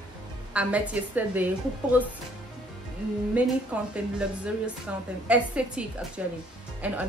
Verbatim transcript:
I met yesterday who posts many content, luxurious content, aesthetic actually, and on